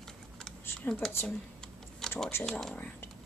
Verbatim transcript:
Just gonna put some torches all around.